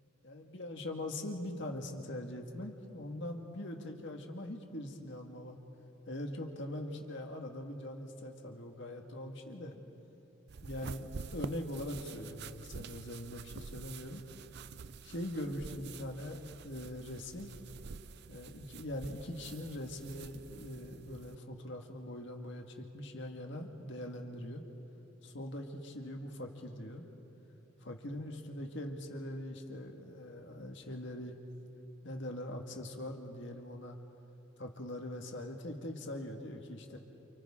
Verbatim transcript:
Yani bir aşaması bir tanesini tercih etmek, ondan bir öteki aşama hiçbirisini almamak. Eğer çok temel bir şey de arada bir can ister tabii, o gayet doğal bir şey de. Yani örnek olarak söylüyorum, senin özelinde bir şey söylemiyorum. Şeyi görmüştüm, bir tane e, resim, e, yani iki kişinin resmini e, böyle fotoğrafını boydan boya çekmiş, yan yana değerlendiriyor. Soldaki kişi diyor bu fakir diyor. Fakirin üstündeki elbiseleri işte e, şeyleri ne derler, aksesuar mı diyelim ona, takıları vesaire tek tek sayıyor, diyor ki işte